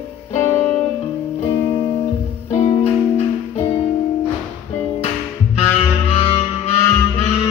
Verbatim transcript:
(no speech)